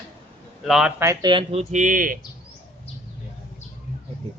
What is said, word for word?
หลอดไฟเตือนทูที